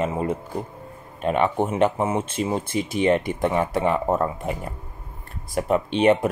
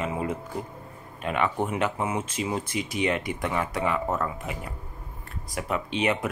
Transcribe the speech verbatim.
dengan mulutku, dan aku hendak memuji-muji Dia di tengah-tengah orang banyak, sebab Ia ber